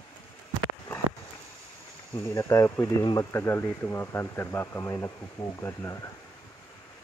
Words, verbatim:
Hindi na tayo pwedeng magtagal dito mga kanter, baka may nagpupugad na